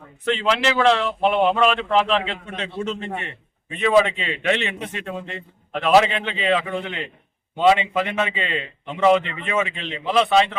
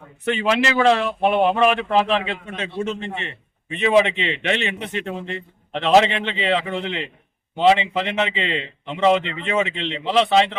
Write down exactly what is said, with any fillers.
So ఇవన్నీ కూడా మనం అమరావతి ప్రాంతానికి వెళ్తుంటే గూడూరు నుంచి విజయవాడకి డైలీ ఇంటర్సిటీ ఉంది. అది ఆరు గంటలకి అక్కడ వదిలి మార్నింగ్ పదిన్నరకి అమరావతి విజయవాడకి వెళ్ళి మళ్ళీ సాయంత్రం